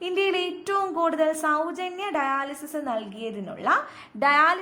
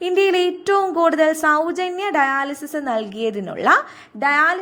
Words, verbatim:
ഇന്ത്യയിൽ ഏറ്റവും കൂടുതൽ സൗജന്യ ഡയാലിസിസ് നൽകിയതിനുള്ള ഡയാലിസിസ്